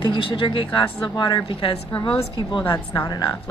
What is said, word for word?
I think you should drink eight glasses of water because for most people that's not enough.